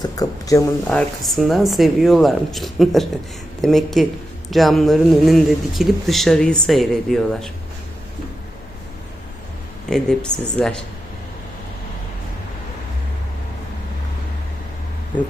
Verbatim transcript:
Kapı camın arkasından seviyorlarmış bunları. Demek ki camların önünde dikilip dışarıyı seyrediyorlar. Edepsizler.